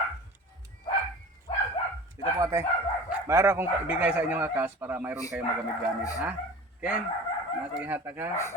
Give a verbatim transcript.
Dito po ate. Mayroon akong ibigay sa inyo mga kas para mayroon kayong magamit-gamit, ha? Ken, natin ihatag ha.